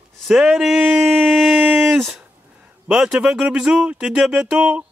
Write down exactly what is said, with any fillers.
Cerise! Bah, je te fais un gros bisou, je te dis à bientôt.